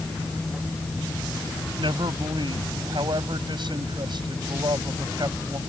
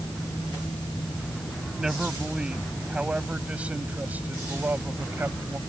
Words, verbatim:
Never believe, however disinterested, the love of a kept woman.